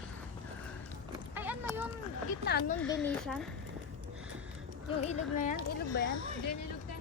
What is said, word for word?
Ay, ano yung gitna nun? Venetian? Yung ilog na yan? Ilog ba yan? Hindi, ilog.